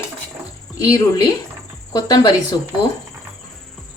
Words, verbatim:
ಈರುಳ್ಳಿ, ಕೊತ್ತಂಬರಿ ಸೊಪ್ಪು,